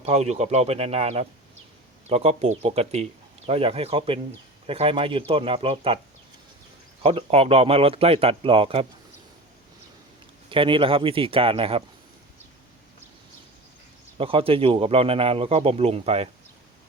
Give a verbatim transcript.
เพราอยู่กับเราเป็นนานๆนะเราก็ปลูกปกติเราอยากให้เขาเป็นคล้ายๆไม้ยืนต้นนะครับเราตัดเขาออกดอกมาเราไล่ตัดดอกครับแค่นี้แหละครับวิธีการนะครับแล้วเขาจะอยู่กับเรานานๆแล้วก็บำรุงไป